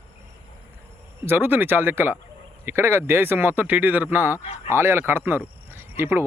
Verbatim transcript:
జరుగుతుంది చాలా దిక్కల. ఇక్కడే కాదు, దేశం మొత్తం టీడీ తరపున ఆలయాలు కడుతున్నారు. ఇప్పుడు